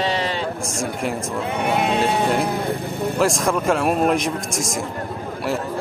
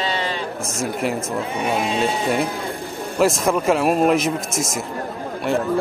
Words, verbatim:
الزين كاين تبارك الله مليح كاين. الله يسخر لك العموم، الله يجيب لك التيسير.